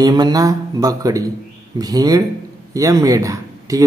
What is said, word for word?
मेमना बकरी, भेड़ या मेढा। ठीक है।